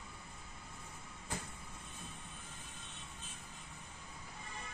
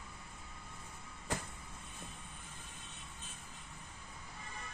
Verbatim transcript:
(no speech)